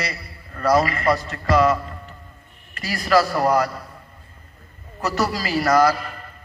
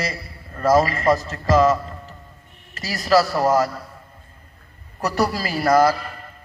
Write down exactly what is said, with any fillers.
round first का तीसरा सवाल, कुतुब मीनार